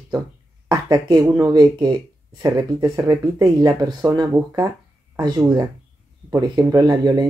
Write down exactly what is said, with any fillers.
hasta que uno ve que se repite, se repite y la persona busca ayuda. Por ejemplo, en la violencia